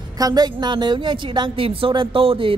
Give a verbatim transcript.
Khẳng định là nếu như anh chị đang tìm Sorento thì